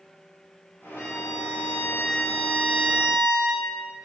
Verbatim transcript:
(no speech)